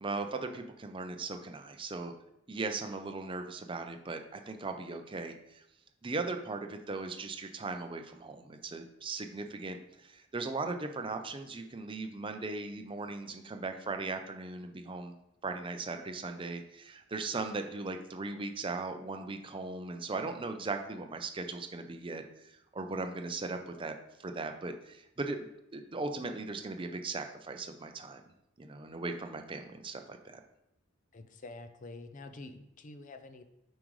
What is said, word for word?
Well, if other people can learn it, so can I. So, yes, I'm a little nervous about it, but I think I'll be okay. The other part of it, though, is just your time away from home. It's a significant there's a lot of different options. You can leave Monday mornings and come back Friday afternoon and be home Friday night, Saturday, Sunday. There's some that do like three weeks out, one week home, and so I don't know exactly what my schedule's gonna be yet or what I'm gonna set up with that for that, but but it it ultimately, there's gonna be a big sacrifice of my time, you know, and away from my family and stuff like that. Exactly. Now, do you do you have any